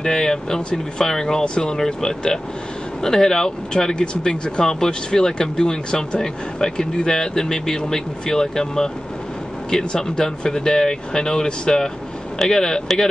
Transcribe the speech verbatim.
Today I don't seem to be firing on all cylinders, but uh, I'm gonna head out and try to get some things accomplished, feel like I'm doing something. If I can do that, then maybe it'll make me feel like I'm uh, getting something done for the day. I noticed uh, I gotta I gotta